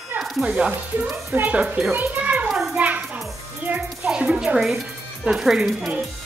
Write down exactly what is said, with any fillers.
No. Oh my gosh, they're so cute. Should we trade? They're trading things.